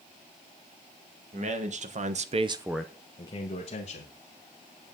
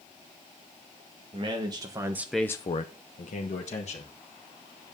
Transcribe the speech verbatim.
He managed to find space for it and came to attention.